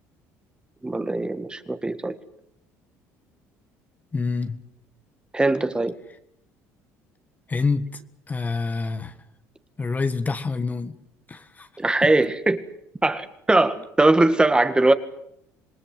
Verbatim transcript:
امال ايه مشهورة بايه طيب؟ مم. هند طيب. هند. آه الرئيس بتاعها مجنون. احيه. طب افرض سامعك دلوقتي.